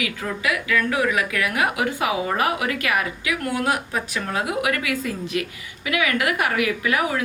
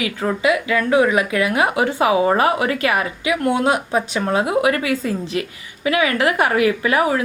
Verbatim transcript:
Beetroot, രണ്ട് ഉരുളക്കിഴങ്ങ്, ഒരു സവോള, ഒരു ക്യാരറ്റ്, മൂന്ന് പച്ചമുളക്, ഒരു പീസ് ഇഞ്ചി. പിന്നെ വേണ്ടത് കറിവേപ്പില,